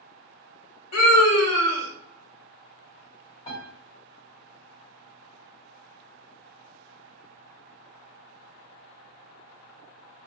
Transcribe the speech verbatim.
(no speech)